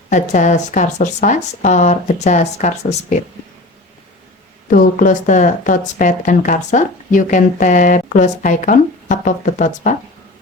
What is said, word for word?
adjust cursor size or adjust cursor speed. To close the touchpad and cursor, you can tap close icon above the touchpad.